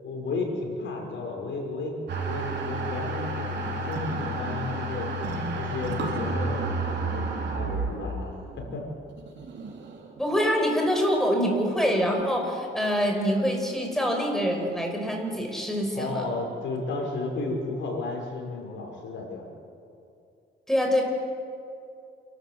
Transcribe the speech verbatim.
我我也挺怕高的，我也我也我也我原来自己好像就是一些这些活动还是不敢的。不会啊，你跟他说我你不会，然后呃，你会去叫另一个人来跟他解释就行了。哦，就是当时会有主考官是那种老师在，对吧？对呀，对。